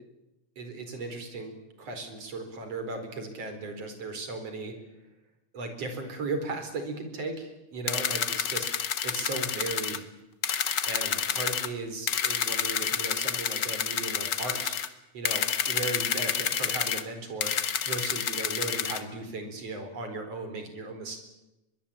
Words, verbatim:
It it's an interesting question to sort of ponder about because, again, there just there are so many, like, different career paths that you can take, you know? Like, it's just it's so varied, and part of me is is wondering if, you know, something like a medium like art, you know, where you benefit from having a mentor versus, you know, learning how to do things, you know, on your own, making your own mis